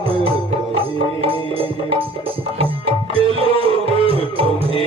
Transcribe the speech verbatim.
लोग तुम्हें